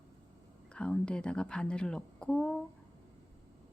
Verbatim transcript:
가운데에다가 바늘을 넣고